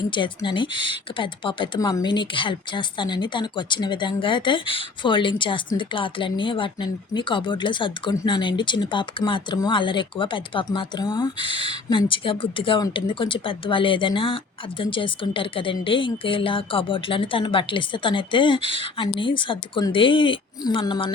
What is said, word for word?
చేస్తున్నాను. ఇంకా పెద్ద పాప అయితే మమ్మీ నీకు హెల్ప్ చేస్తానని తనకు వచ్చిన విధంగా అయితే ఫోల్డింగ్ చేస్తుంది క్లాత్లన్నీ. వాటిని కబోర్డ్లో సర్దుకుంటున్నానండి. చిన్న పాపకి మాత్రము అల్లరి ఎక్కువ, పెద్ద పాప మాత్రం మంచిగా బుద్ధిగా ఉంటుంది. కొంచెం పెద్దవాళ్ళు ఏదైనా అర్థం చేసుకుంటారు కదండి. ఇంకా ఇలా కబోర్డ్లోని తన బట్టలు ఇస్తే తనైతే అన్నీ సర్దుకుంది. మొన్న మొన్న